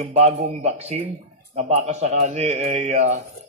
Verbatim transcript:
Yung bagong vaccine na baka sakali ay uh,